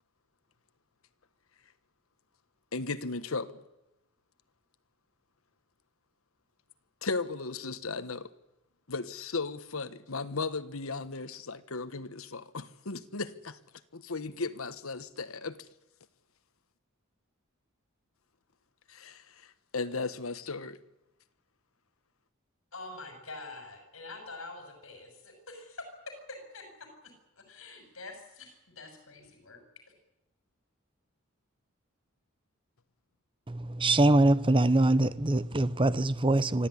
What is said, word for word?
and get them in trouble. Terrible little sister, I know, but so funny. My mother be on there. She's like, girl, give me this phone before you get my son stabbed. And that's my story. Oh my God. And I thought I was a mess. that's, that's crazy work. Shame on her for not knowing the, the, the brother's voice or what